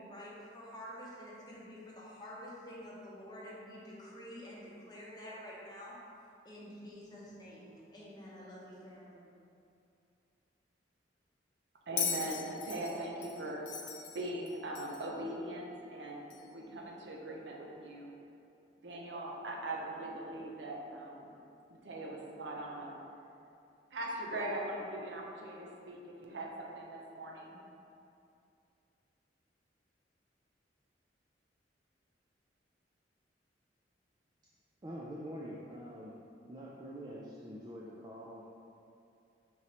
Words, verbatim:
ripe for harvest, and it's going to be for the harvesting of the Lord, and we decree and declare that right now in Jesus' name. Amen. I love you, family. Amen. Pam, thank you for being um, obedient, and we come into agreement with you. Daniel, I, I really believe that um, Mateo was spot on. Pastor Greg, I want to give you an opportunity to speak if you had something this morning. Oh, good morning. Um, not really. I just enjoyed the call.